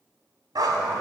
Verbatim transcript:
(no speech)